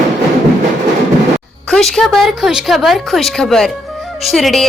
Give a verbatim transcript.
खुशखबर खुशखबर खुशखबर Shirdi